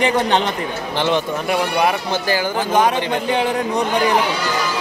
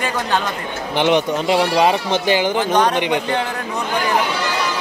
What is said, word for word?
ನಲ್ವತ್ತು ಅಂದ್ರೆ ಒಂದು ವಾರಕ್ಕೆ ಮೊದಲೇ ಹೇಳಿದ್ರೆ ನೂರು ಮರಿ ಹೇಳಿದ್ರೆ ನೂರು ಮರಿ ಎಲ್ಲ